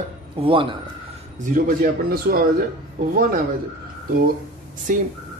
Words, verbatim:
One आवे, zero पछी आपने शुं आवे छे वन आवे छे। तो सेम